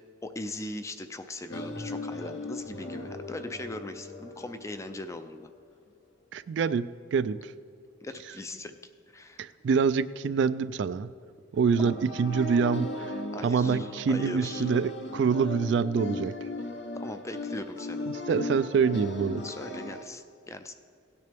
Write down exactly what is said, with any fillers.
o Ezi'yi işte çok seviyordunuz, çok hayranınız gibi gibi. Yani böyle bir şey görmek istedim. Komik, eğlenceli olurdu. Garip, garip. Garip bir istek. Birazcık kinlendim sana. O yüzden ikinci rüyam hayır, tamamen kin hayır. üstüne kurulu bir düzende olacak. Tamam, bekliyorum seni. İstersen söyleyeyim bunu. Söyle gelsin, gelsin.